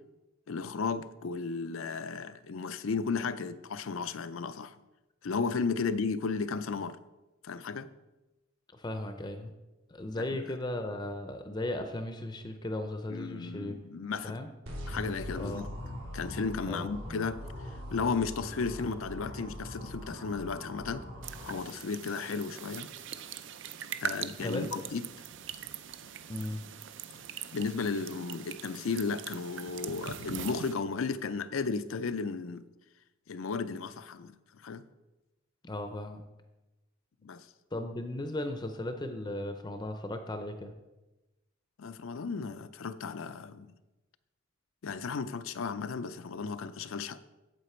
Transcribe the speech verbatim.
الاخراج والممثلين وكل حاجه كانت عشرة من عشرة يعني، بمعنى اصح اللي هو فيلم كده بيجي كل كام سنه مره، فاهم حاجه؟ فاهمك ايوه. زي كده، زي افلام يوسف الشريف كده ومسلسلات يوسف الشريف. م- مثلا فاهم. حاجه زي كده بالظبط. اه. كان فيلم كان معمول اه. كده، اللي هو مش تصوير السينما بتاع دلوقتي، مش نفس التصوير بتاع السينما دلوقتي عامه، هو تصوير كده حلو شويه، آه، طب جاي انت. جديد. مم. بالنسبه للتمثيل لا، كانوا المخرج او المؤلف كان قادر يستغل الم- الموارد اللي معاه، صح عامه، فاهم حاجه؟ اه فاهمك. بس طب بالنسبة للمسلسلات اللي في رمضان اتفرجت على ايه كده؟ آه، في رمضان آه، اتفرجت على، يعني صراحه ما اتفرجتش قوي عامه، بس رمضان هو كان اشغال شقه.